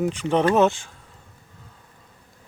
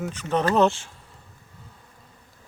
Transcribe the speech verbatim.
Bunun içinde arı var.